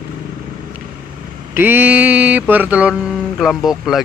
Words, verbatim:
Di Pertelon Kelompok lagi.